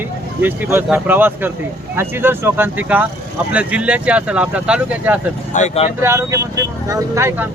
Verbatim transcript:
S T bus प्रवास करते, अशी जर शोकांतिका आपल्या जिल्ह्याची असेल, आपल्या तालुक्याची असेल, केंद्रीय आरोग्य मंत्री म्हणून काय काम